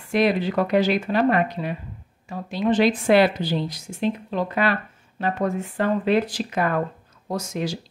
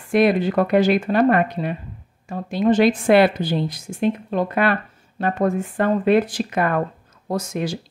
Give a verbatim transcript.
ser de qualquer jeito na máquina. Então, tem um jeito certo, gente. Vocês têm que colocar na posição vertical, ou seja,